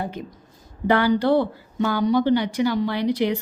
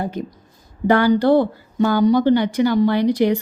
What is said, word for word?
దాంతో మా అమ్మకు నచ్చిన అమ్మాయిని చేసుకు